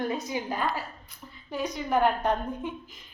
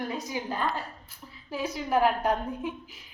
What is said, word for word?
లేచిండా లేచిండారు అంటుంది.